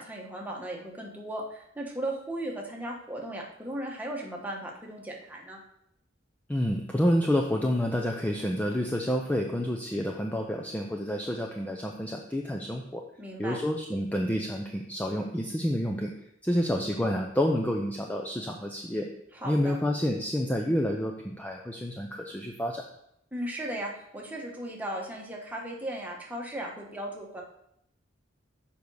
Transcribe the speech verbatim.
参与环保呢也会更多。那除了呼吁和参加活动呀，普通人还有什么办法推动减排呢？嗯，普通人除了活动呢，大家可以选择绿色消费，关注企业的环保表现，或者在社交平台上分享低碳生活。比如明白。说，选本地产品，少用一次性的用品，这些小习惯啊，都能够影响到市场和企业。你有没有好的。发现，现在越来越多品牌会宣传可持续发展？嗯，是的呀，我确实注意到，像一些咖啡店呀、超市呀，会标注环